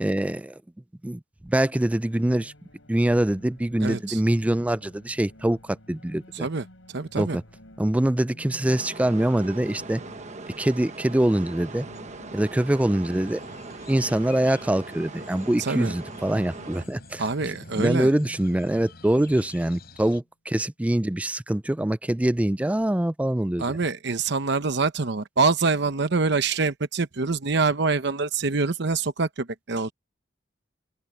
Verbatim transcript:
Eee, belki de dedi günler dünyada dedi bir günde dedi Evet. milyonlarca dedi şey tavuk katlediliyor dedi. Tabii. Tabii tabii. Tavuklar. Ama buna dedi kimse ses çıkarmıyor ama dedi işte e, kedi kedi olunca dedi ya da köpek olunca dedi insanlar ayağa kalkıyor dedi. Yani bu iki Tabii. yüzlülük falan yaptı böyle. Abi Ben öyle. öyle düşündüm yani. Evet doğru diyorsun yani. Tavuk kesip yiyince bir sıkıntı yok ama kediye deyince aa falan oluyoruz yani. Abi insanlarda zaten o var. Bazı hayvanlara öyle aşırı empati yapıyoruz. Niye abi o hayvanları seviyoruz? Mesela sokak köpekleri olsun.